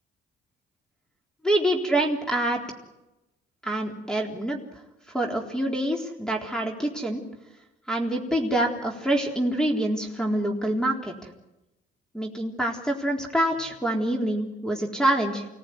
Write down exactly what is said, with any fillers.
We did rent at an Airbnb for a few days that had a kitchen, and we picked up a fresh ingredients from a local market. Making pasta from scratch one evening was a challenge